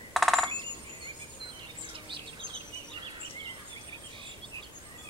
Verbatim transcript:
(no speech)